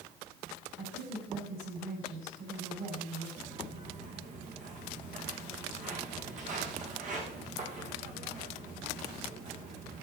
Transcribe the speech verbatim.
I couldn't let this inheritance put him away in the river.